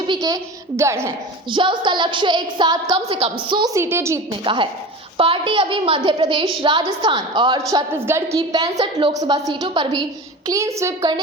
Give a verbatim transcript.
BJP के गढ़ हैं, जहां उसका लक्ष्य एक साथ कम से कम सौ सीटें जीतने का है। पार्टी अभी मध्य प्रदेश, राजस्थान और छत्तीसगढ़ की पैंसठ लोकसभा सीटों पर भी क्लीन स्वीप करने